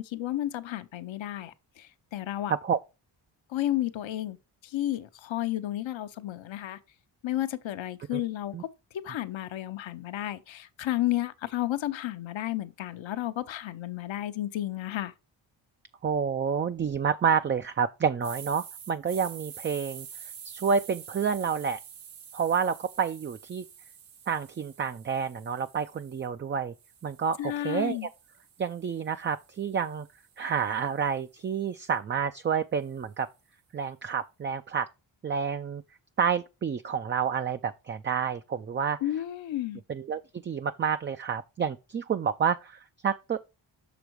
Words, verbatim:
คิดว่ามันจะผ่านไปไม่ได้อะ แต่เราอครัะ บผม ก็ยังมีตัวเองที่คอยอยู่ตรงนี้กับเราเสมอนะคะ ไม่ว่าจะเกิดอะไรขอือึน เราฮึ ก็ ที่ผ่านมาเรายังผ่านมาได้ ครั้งเนี้ยเราก็จะผ่านมาได้เหมือนกัน แล้วเราก็ผ่านมันมาได้จริง ๆ อะค่ะ โอ้โฮ ดีมาก ๆ เลยครับ อย่างน้อยเนาะ มันก็ยังมีเพลงช่วยเป็นเพื่อนเราแหละ เพราะว่าเราก็ไปอยู่ที่ต่างถิ่นต่างแดนอะเนาะ แล้วไปคนเดียวด้วย มันก็ใชโอเค ่ ยัง ยังดีนะครับที่ยังหาอะไรที่สามารถช่วยเป็นเหมือนกับแรงขับ แรงผลัก แรงใต้ปีกของเรา อะไรแบบเนี้ยได้ ผมว่า อืม เป็นเรื่องที่ดีมาก ๆ เลยครับ อย่างที่คุณบอกว่า รักตัว